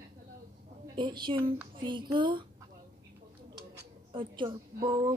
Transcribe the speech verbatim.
Action figure ở chợ bò